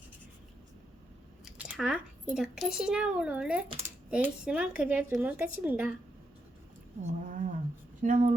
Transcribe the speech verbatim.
자, 이렇게 시나모롤을 네이스만 그려주면 끝입니다. 와, 시나모롤